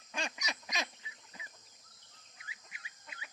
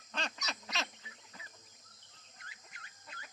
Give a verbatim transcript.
(no speech)